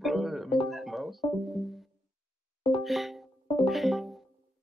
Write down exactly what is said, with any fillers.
Uh, mouse?